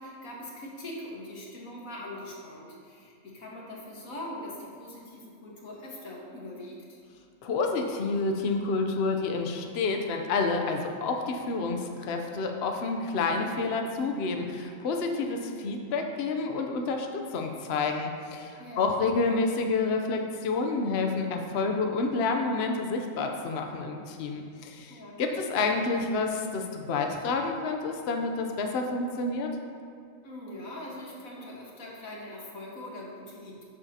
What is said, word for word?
gab es Kritik und die Stimmung war angespannt. Wie kann man dafür sorgen, dass die positive Kultur öfter überwiegt? Positive Teamkultur, die entsteht, wenn alle, also auch die Führungskräfte, offen kleine Fehler zugeben, positives Feedback geben und Unterstützung zeigen. Auch Ja, regelmäßige Reflexionen helfen, Erfolge und Lernmomente sichtbar zu machen im Team. ja. Gibt es eigentlich was, das du beitragen könntest, damit das besser funktioniert? Hm, ja, also ich könnte öfter kleine Erfolge oder gute Ideen